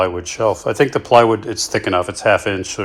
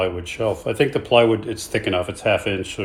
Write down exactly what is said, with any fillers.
plywood shelf. I think the plywood, it's thick enough. It's half inch, so